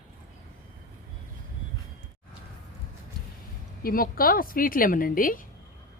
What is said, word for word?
ఈ మొక్క sweet lemon అండి.